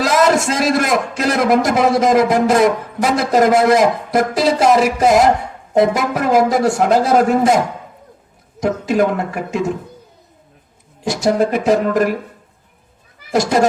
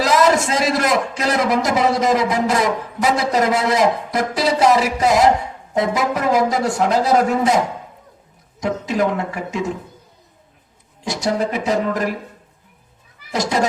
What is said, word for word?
ಎಲ್ಲಾರು ಸೇರಿದ್ರು, ಕೆಲವರು ಬಂಧು ಬಳಗದವರು ಬಂದ್ರು. ಬಂದ ತರುವಾಗ ತೊಟ್ಟಿಲ ಕಾರ್ಯಕ್ಕ ಒಬ್ಬೊಬ್ಬರು ಒಂದೊಂದು ಸಡಗರದಿಂದ ತೊಟ್ಟಿಲವನ್ನ ಕಟ್ಟಿದ್ರು. ಎಷ್ಟು ಚಂದ ಕಟ್ಟ್ಯಾರ ನೋಡ್ರಿ, ಎಷ್ಟದ